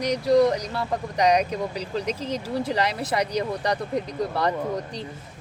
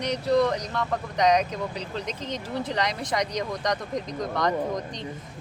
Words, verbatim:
ने जो अलीमा आपा को बताया कि वो बिल्कुल देखिए ये जून जुलाई में शायद ये होता तो फिर भी कोई बात होती,